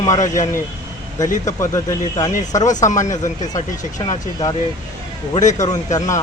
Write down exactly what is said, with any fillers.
महाराज यांनी दलित पददलित आणि सर्वसामान्य जनतेसाठी शिक्षणाची दारे उघडे करून त्यांना